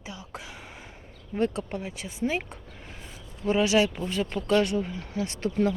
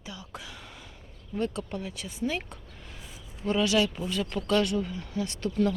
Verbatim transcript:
Так, викопала часник, урожай вже покажу наступного